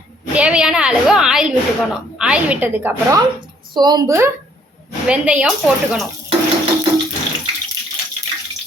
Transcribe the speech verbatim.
தேவையான அளவு ஆயில் விட்டுக்கணும். ஆயில் விட்டதுக்கப்புறம் சோம்பு வெந்தயம் போட்டுக்கணும்.